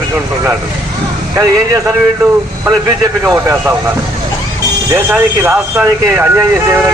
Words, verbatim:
ఉంటున్నాడు. కానీ ఏం చేస్తారు వీళ్ళు? మళ్ళీ బీజేపీగా ఓటేస్తూ ఉన్నారు. దేశానికి రాష్ట్రానికి అన్యాయం చేసే